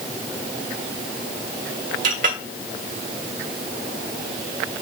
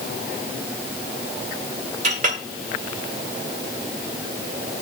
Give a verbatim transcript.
(no speech)